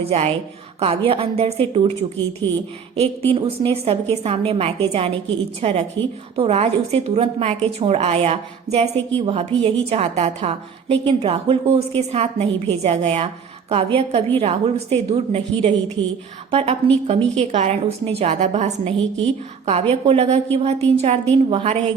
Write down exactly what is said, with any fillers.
जाए। काव्य अंदर से टूट चुकी थी। एक दिन उसने सबके सामने मायके जाने की इच्छा रखी तो राज उसे तुरंत मायके छोड़ आया, जैसे कि वह भी यही चाहता था, लेकिन राहुल को उसके साथ नहीं भेजा गया। काव्य कभी राहुल से दूर नहीं रही थी, पर अपनी कमी के कारण उसने ज्यादा बहस नहीं की। काव्य को लगा कि वह तीन चार दिन वहां रहेगी